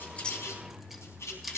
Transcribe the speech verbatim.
(no speech)